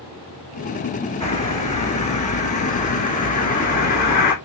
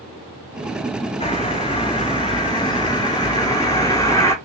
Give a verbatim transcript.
(no speech)